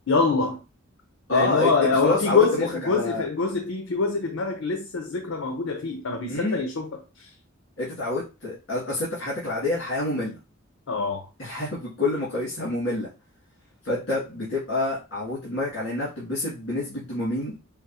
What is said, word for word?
يلا. لان اه هو انت هو خلاص في عودت جزء مخك جزء في على جزء في في جزء في دماغك لسه الذكرى موجوده فيه، فما بيصدق امم يشوفها. انت اتعودت. اصل انت في حياتك العاديه الحياه ممله. اه الحياه بكل مقاييسها ممله. فانت بتبقى عودت دماغك على انها بتتبسط بنسبه دوبامين